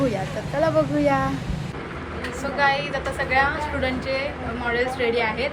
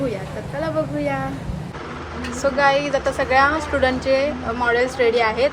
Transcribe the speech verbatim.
तर चला बघूया. सो गाईज आता सगळ्या स्टुडंटचे मॉडेल्स रेडी आहेत